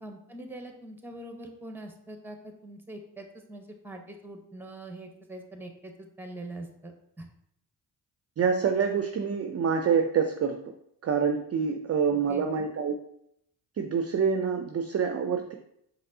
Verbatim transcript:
Company द्यायला तुमच्याबरोबर कोण असतं का? का तुमचं एकट्याचंच म्हणजे पहाटेच उठणं, हे एक्सरसाइज पण एकट्याचंच चाललेलं असतं? या सगळ्या गोष्टी मी माझ्या एकट्याच करतो. कारण की अ, ओके. मला माहीत आहे, की दुसरे ना दुसऱ्यावरती